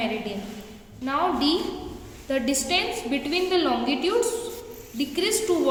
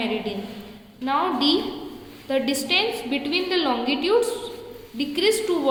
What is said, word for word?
meridian. Now D, the distance between the longitudes decreased to